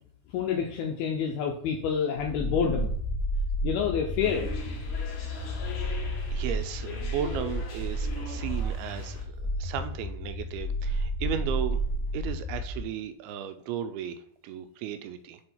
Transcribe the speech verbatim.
Phone addiction changes how people handle boredom. You know, they fear it. Yes, boredom is seen as something negative, even though it is actually a doorway to creativity.